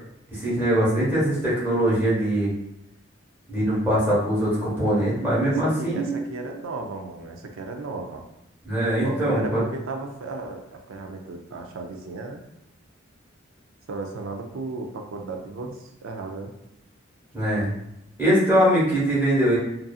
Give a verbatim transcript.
Esse negócio nem tem essas tecnologias de, de não passar para os outros componentes, mas mesmo Essa aqui, essa assim. aqui era nova, mano. Essa aqui era nova. É, Nova então, era pode- porque tava a, a ferramenta, a chavezinha selecionada por a quantidade de votos errada, né? é. Esse teu amigo que te vendeu,